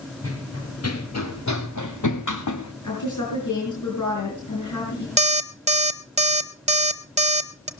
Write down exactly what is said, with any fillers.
After supper games were brought out and a happy